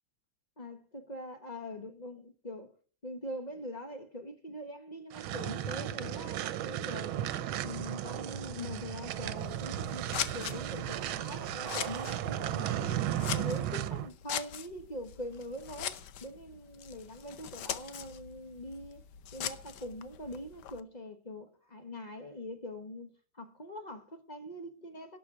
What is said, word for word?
À, thực ra à, đúng đúng kiểu bình thường bên tụi tao lại kiểu ít khi đưa em đi, nhưng mà kiểu tớ ở nhà thì kiểu ba mẹ tụi tao kiểu kiểu nó cũng thoải mái ấy. Nếu thích học thầy thì kiểu cởi mở hơn thôi. Bên em mấy năm nay tôi của tao đi đi em ta cùng không cho đi, mà kiểu sẽ kiểu ngại ngại ấy, ý là kiểu học không có học chút này như đi trên em ta